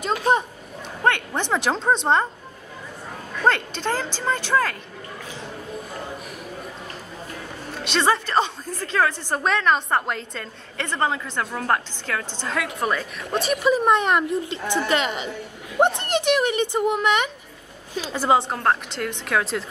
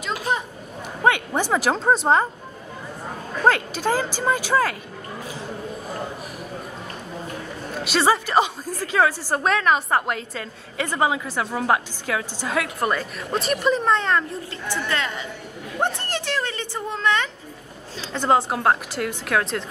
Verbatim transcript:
Jumper! Wait, where's my jumper as well? Wait, did I empty my tray? She's left it all in security, so we're now sat waiting. Isabel and Chris have run back to security to hopefully... What are you pulling my arm, you little girl? What are you doing, little woman? Isabel's gone back to security with